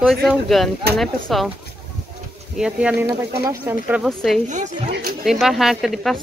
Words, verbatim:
Coisa orgânica, né, pessoal? E a tia Nina vai estar mostrando pra vocês. Tem barraca de passeio.